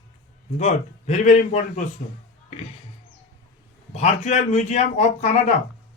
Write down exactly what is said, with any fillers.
Good, very very important প্রশ্ন। Virtual museum of Canada